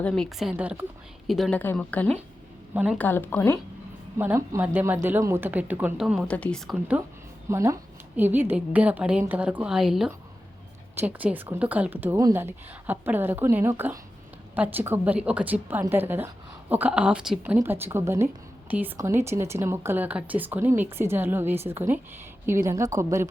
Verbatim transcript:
బాగా మిక్స్ అయ్యేంత వరకు ఈ దొండకాయ ముక్కల్ని మనం కలుపుకొని మనం మధ్య మధ్యలో మూత పెట్టుకుంటూ మూత తీసుకుంటూ మనం ఇవి దగ్గర పడేంత వరకు ఆయిల్లో చెక్ చేసుకుంటూ కలుపుతూ ఉండాలి. అప్పటి వరకు నేను ఒక పచ్చి కొబ్బరి, ఒక చిప్ప అంటారు కదా, ఒక హాఫ్ చిప్పని పచ్చి కొబ్బరిని తీసుకొని చిన్న చిన్న ముక్కలుగా కట్ చేసుకొని మిక్సీ జార్లో వేసుకొని ఈ విధంగా కొబ్బరి